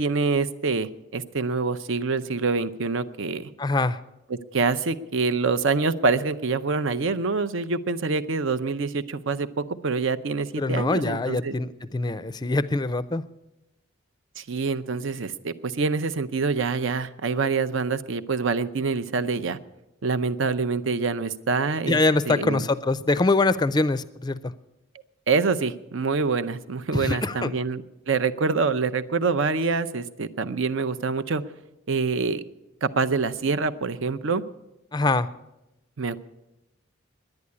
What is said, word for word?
Tiene este este nuevo siglo, el siglo veintiuno que, Ajá. pues, que hace que los años parezcan que ya fueron ayer, ¿no? O sea, yo pensaría que dos mil dieciocho fue hace poco, pero ya tiene Pero siete no, años, ya ya entonces tien ya tiene sí, ya tiene rato. Sí, entonces, este, pues sí, en ese sentido ya ya hay varias bandas que, pues, Valentín Elizalde ya lamentablemente ya no está, Ya ya no está este con nosotros. Dejó muy buenas canciones, por cierto. Eso sí, muy buenas, muy buenas también. Le recuerdo le recuerdo varias, este, también me gustaba mucho, eh, Capaz de la Sierra, por ejemplo. Ajá. Me ac